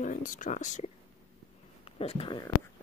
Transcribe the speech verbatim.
Strasser. That's kind of